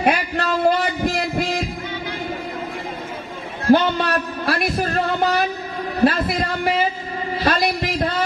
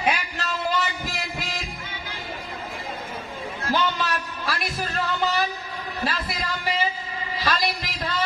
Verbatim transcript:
এক নং ওয়ার্ড বিএনপির মোহাম্মদ আনিসুর রহমান, নাসির আহমেদ, হালিম বিধা।